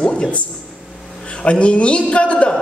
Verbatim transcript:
сходятся. Они никогда